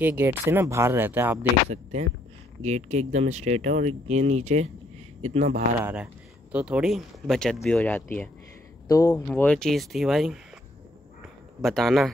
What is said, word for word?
के गेट से ना बाहर रहता है। आप देख सकते हैं गेट के एकदम स्ट्रेट है और ये नीचे इतना बाहर आ रहा है, तो थोड़ी बचत भी हो जाती है। तो वो चीज़ थी भाई बताना